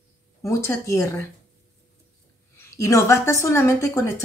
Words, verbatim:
mucha tierra. Y nos basta solamente con echar